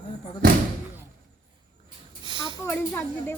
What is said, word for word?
அப்போ வழி சாப்பிட்டு